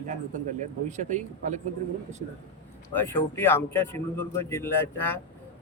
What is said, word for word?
या नूतन झाल्या भविष्यातही पालकमंत्री म्हणून कशी झाली? शेवटी आमच्या सिंधुदुर्ग जिल्ह्याच्या